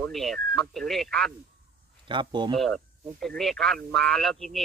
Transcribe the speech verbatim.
เนี่ยมันเป็นเลขอั้นครับผมเออมันเป็นเลขอั้นมาแล้วที่นี่